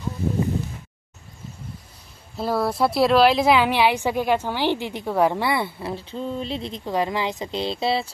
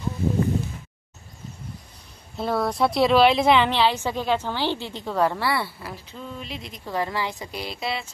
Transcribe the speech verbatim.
Hello साथीहरु, अहिले चाहिँ हामी आइसकेका छौं है दिदीको घरमा। हाम्रो ठुली दिदीको घरमा आइसकेका